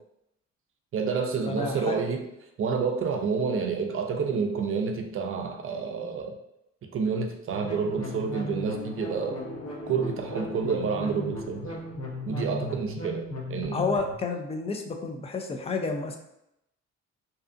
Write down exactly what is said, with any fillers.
يعني ده نفس ال- نفس انا حابب. رأيي. وانا بكره عموما، يعني اعتقد ان الكوميونتي بتاع آه الكوميونتي بتاع البروبلم سولفنج والناس دي بيبقى الكور بتاعهم كله عبارة عن بروبلم سولفنج. ودي اعتقد مشكلة ان هو كان بالنسبه كنت بحس الحاجه